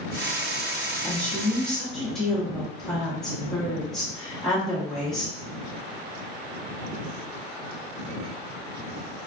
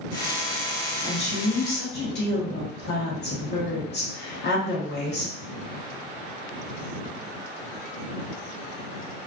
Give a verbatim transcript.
And she knew such a deal about plants and birds and their ways.